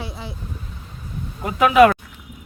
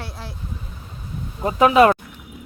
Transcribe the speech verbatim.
കൊത്തണ്ട